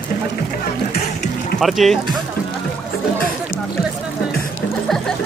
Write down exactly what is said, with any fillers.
Marti.